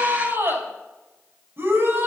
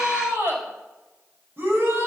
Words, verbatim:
(no speech)